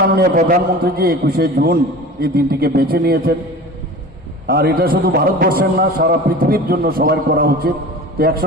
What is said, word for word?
মাননীয় প্রধানমন্ত্রীজি একুশে জুন এই দিনটিকে বেছে নিয়েছেন, আর এটা শুধু ভারতবর্ষের না, সারা পৃথিবীর জন্য সবার করা উচিত। তো একশো